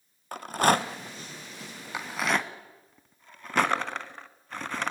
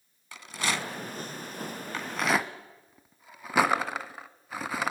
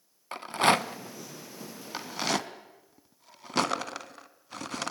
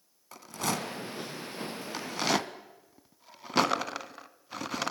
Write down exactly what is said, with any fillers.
(no speech)